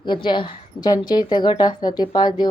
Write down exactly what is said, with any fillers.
ज्या ज्यांचे इथे गट असतात ते पाच दिवस